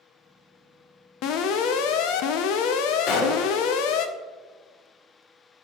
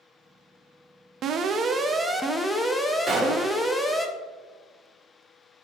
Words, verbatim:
(no speech)